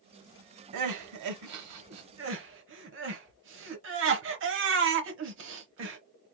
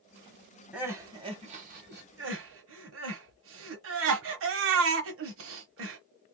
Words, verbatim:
(no speech)